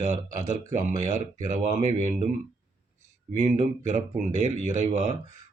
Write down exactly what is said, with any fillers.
அதற்கு அம்மையார், பிறவாமை வேண்டும் மீண்டும் பிறப்புண்டேல் இறைவா